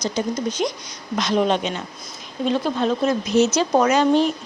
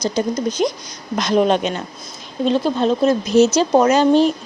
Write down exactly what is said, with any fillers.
আচারটা কিন্তু বেশি ভালো লাগে না। এগুলোকে ভালো করে ভেজে পরে আমি